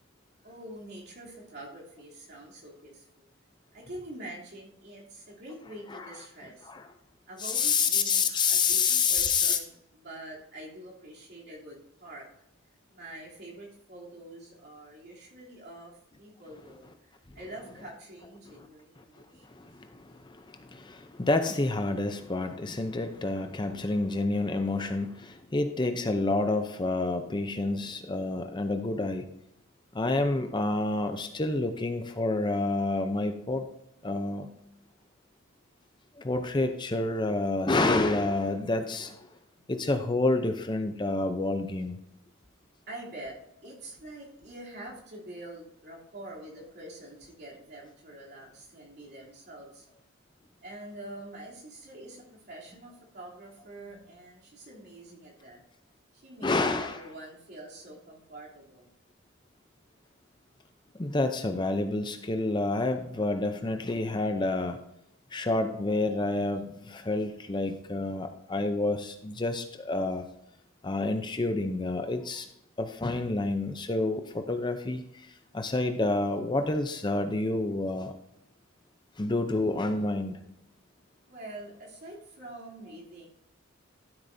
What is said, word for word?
Oh, nature photography sounds so peaceful. I can imagine it's a great way to distress. I've always been a city person, but I do appreciate a good park. My favorite photos are usually of people, though. I love capturing genuine emotions. That's the hardest part, isn't it? Uh, capturing genuine emotion. It takes a lot of uh, patience uh, and a good eye. I am uh, still looking for uh, my port, uh, portraiture uh, skill. Uh, that's it's a whole different uh, ball game. I bet it's like you have to build rapport with the person to get them to relax and be themselves. And uh, my sister is a professional photographer and she's amazing at that. She makes everyone feel so comfortable. That's a valuable skill. I've uh, definitely had a shot where I have felt like uh, I was just uh, uh, intruding. Uh, it's a fine line. So, photography aside, uh, what else uh, do you uh, do to unwind? Well, aside from reading,